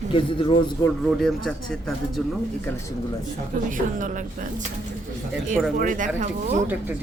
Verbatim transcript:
কেউ যদি rose gold rhodium চাচ্ছে তাদের জন্য এই কালেকশনগুলো আছে, খুবই সুন্দর লাগবে। আচ্ছা, এরপর আমি আরেকটা কিউট একটা